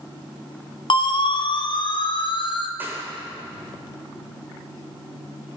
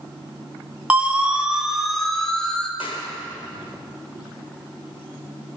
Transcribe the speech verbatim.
(no speech)